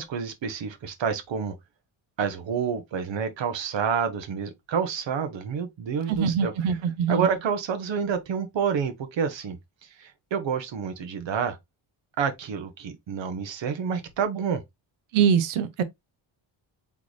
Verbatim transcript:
coisas específicas, tais como as roupas, né, calçados mesmo. Calçados, meu Deus do céu. Agora, calçados eu ainda tenho um porém, porque assim, eu gosto muito de dar aquilo que não me serve, mas que tá bom. Isso, é